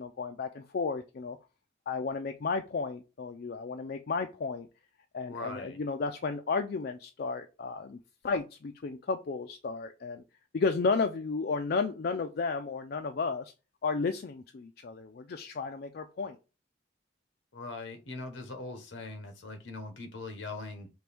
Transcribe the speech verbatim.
know, going back and forth, you know, I want to make my point, or you, I want to make my point. And, right. and, you know, that's when arguments start, um, fights between couples start. And because none of you or none, none of them or none of us are listening to each other. We're just trying to make our point. Right. You know, there's an old saying that's like, you know, when people are yelling